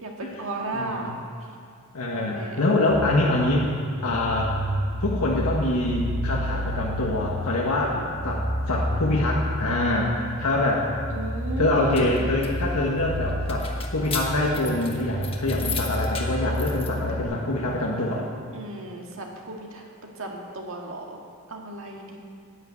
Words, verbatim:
อยากเป็นออร่าเออแล้วแล้วอันนี้เอางี้อ่าทุกคนจะต้องมีคาถาประจำตัวเขาเรียกว่าสัตว์สัตว์ผู้พิทักษ์อ่าถ้าแบบเธอเอาโอเคเธอถ้าเธอเลือกแบบสัตว์ผู้พิทักษ์ได้คือเธออยากเธออยากเป็นสัตว์อะไรหรือว่าอยากเลือกเป็นสัตว์อะไรเป็นสัตว์ผู้พิทักษ์ประจำตัวอืมสัตว์ผู้พิทักษ์ประจำตัวเหรอเอาอะไรดี